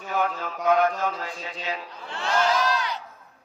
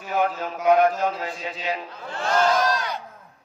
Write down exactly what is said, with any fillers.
করার জন্য এসেছেন